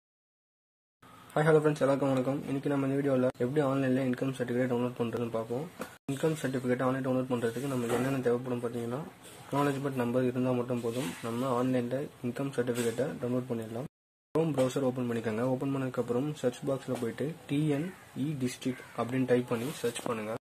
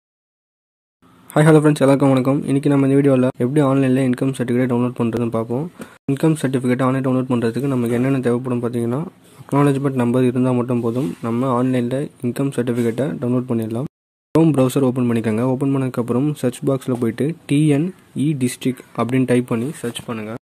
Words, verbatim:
Hi hello friends, எல்லாருக்கும் வணக்கம். இன்னைக்கு நம்ம இந்த வீடியோல எப்படி ஆன்லைன்ல இன்கம் சர்டிபிகேட் டவுன்லோட் பண்றதுன்னு பார்ப்போம். இன்கம் சர்டிபிகேட் ஆன்லைன் டவுன்லோட் பண்றதுக்கு நமக்கு என்னென்ன தேவைப்படும் பாத்தீங்கன்னா acknowledgement நம்பர் இருந்தா மட்டும் போதும். நம்ம ஆன்லைன்ல இன்கம் சர்டிபிகேட்டை டவுன்லோட் பண்ணிடலாம். Chrome browser ஓபன் பண்ணிக்கங்க. ஓபன் பண்ணதுக்கு அப்புறம் சர்ச் பாக்ஸ்ல போய்ட்டு T N E district அப்படினு டைப் பண்ணி சர்ச் பண்ணுங்க.